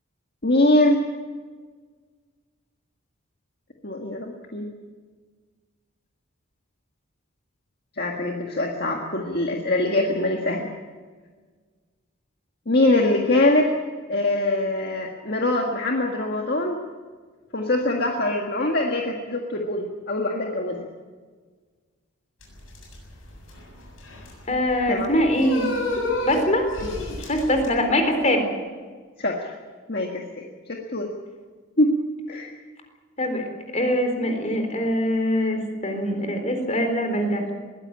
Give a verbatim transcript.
مين؟ اسمه ايه يا ربي؟ مش عارفة اجيب لك سؤال صعب، كل الأسئلة اللي جاية في دماغي سهلة. مين اللي كانت آه مرات محمد رمضان في مسلسل جعفر العمدة اللي هي كانت زوجته الأولى، أول واحدة اتجوزها؟ آه اسمها ايه؟ بسمة؟ مش بسمة، لا مي كساب. شاطرة، مي كساب، شطورة. طب آه اسمها ايه؟ آه استني، ايه السؤال اللي أنا